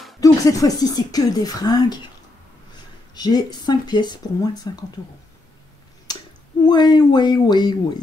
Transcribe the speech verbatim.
Donc cette fois-ci, c'est que des fringues. J'ai cinq pièces pour moins de cinquante euros. Ouais, ouais, ouais, ouais.